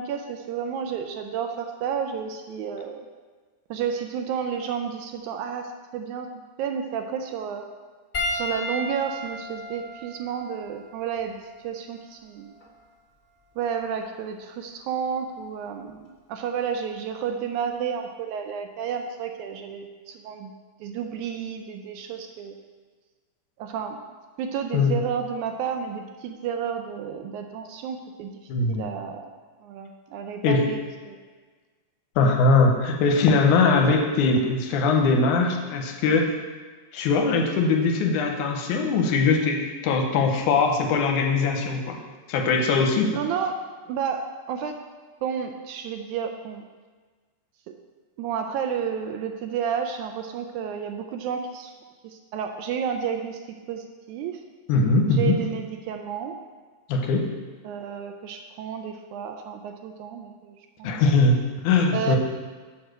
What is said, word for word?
OK, c'est c'est vraiment j'ai j'adore faire ça. J'ai aussi euh, j'ai aussi tout le temps les gens me disent tout le temps ah c'est très bien ce que tu fais, mais c'est après sur euh, sur la longueur, c'est une espèce d'épuisement de enfin voilà, il y a des situations qui sont ouais voilà qui peuvent être frustrantes ou euh, enfin voilà, j'ai j'ai redémarré un peu la, la carrière, mais c'est vrai que j'avais souvent des oublis, des des choses que enfin plutôt des Mm. erreurs de ma part, mais des petites erreurs de d'attention qui étaient difficiles Mm. à voilà à réparer Et, parce que ah, ah. Et finalement, avec tes, tes différentes démarches, est-ce que tu as un trouble de déficit d'attention ou c'est juste que ton, ton fort, c'est pas l'organisation, quoi? Ça peut être ça aussi. non non bah en fait bon je vais te dire bon c'est- bon après le le T D A H j'ai l'impression qu'il y a beaucoup de gens qui sont qui s- alors j'ai eu un diagnostic positif, Mhm, j'ai des mhm. médicaments OK. euh, que je prends des fois enfin pas tout le temps mais que je prends des fois. Euh,